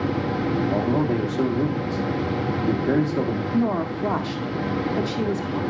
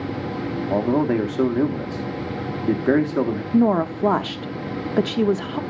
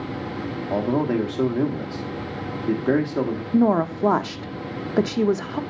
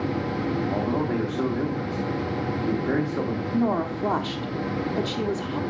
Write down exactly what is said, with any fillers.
Although they are so numerous, it very seldom. Nora flushed, but she was hopeful.